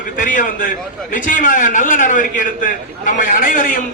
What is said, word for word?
தெரிய வந்து நிச்சயமாக நல்ல நடவடிக்கை எடுத்து நம்மை அனைவரையும்